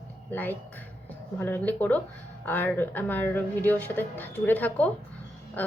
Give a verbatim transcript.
Like ভালো লাগলে করো, আর আমার ভিডিওর সাথে জুড়ে থাকো।